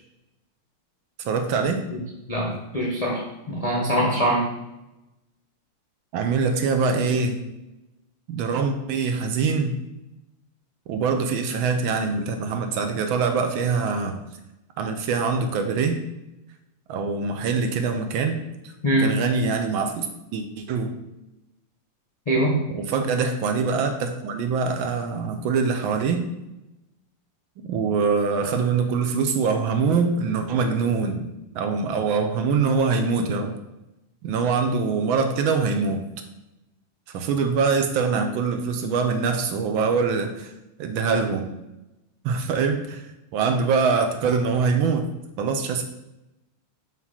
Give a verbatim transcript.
اتفرجت عليه. لا مش بصراحة، ما سمعتش عنه. عامل لك فيها بقى ايه، درامي حزين، وبرضه في افيهات يعني بتاعت محمد سعد كده طالع بقى فيها، عامل فيها عنده كاباريه او محل كده ومكان، كان امم. غني يعني معاه فلوس كتير، ايوه. وفجأة ضحكوا عليه بقى، ضحكوا عليه بقى كل اللي حواليه، وخدوا منه كل فلوسه وأوهموه إن هو مجنون، أو أو أوهموه إن هو هيموت يا رب، إن هو عنده مرض كده وهيموت. ففضل بقى يستغنى عن كل فلوسه بقى من نفسه، هو بقى هو اللي اداها لهم. فاهم؟ وعنده بقى اعتقاد إن هو هيموت خلاص، شاف